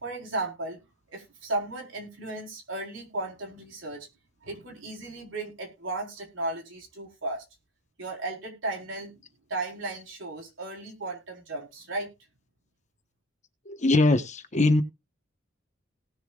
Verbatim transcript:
For example, if someone influenced early quantum research, it could easily bring advanced technologies too fast. Your altered timeline, timeline shows early quantum jumps, right? Yes, in